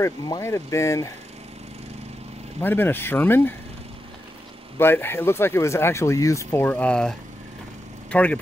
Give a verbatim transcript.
It might have been, it might have been a Sherman, but it looks like it was actually used for uh, target